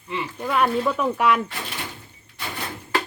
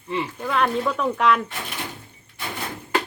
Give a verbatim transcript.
แต่ว่าอันนี้บ่ต้องการ